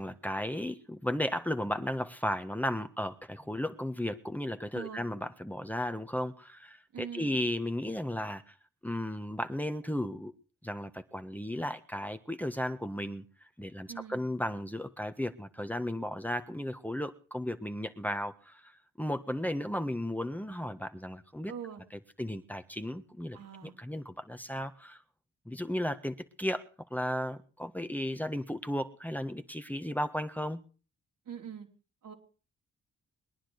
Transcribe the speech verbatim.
là cái vấn đề áp lực mà bạn đang gặp phải nó nằm ở cái khối lượng công việc cũng như là cái thời Ờ. gian mà bạn phải bỏ ra, đúng không? Thế Ừm. thì mình nghĩ rằng là, ừm, bạn nên thử rằng là phải quản lý lại cái quỹ thời gian của mình để làm sao Ừm. cân bằng giữa cái việc mà thời gian mình bỏ ra cũng như cái khối lượng công việc mình nhận vào. Một vấn đề nữa mà mình muốn hỏi bạn rằng là không biết rằng Ừ. là cái tình hình tài chính cũng như là cái trách Ờ. nhiệm cá nhân của bạn ra sao? Ví dụ như là tiền tiết kiệm hoặc là có bị gia đình phụ thuộc hay là những cái chi phí gì bao quanh không? Ừm, ừm. Ờ.